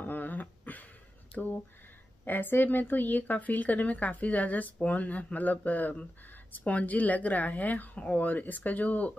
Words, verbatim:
तो ऐसे में तो ये का फील करने में काफ़ी ज़्यादा स्पॉन्ज मतलब स्पॉन्जी लग रहा है। और इसका जो